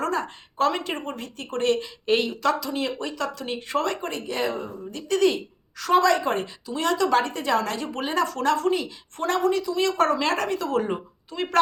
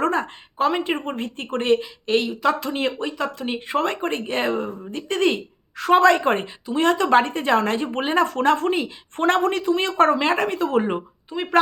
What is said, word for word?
না কমেন্টের উপর ভিত্তি করে এই তথ্য নিয়ে ওই তথ্য নিয়ে সবাই করে দীপ্তিদি সবাই করে। তুমি হয়তো বাড়িতে যাও না, এই যে বললে না ফোনাফুনি ফোনাফুনি তুমিও করো, ম্যাডামই তো বললো তুমি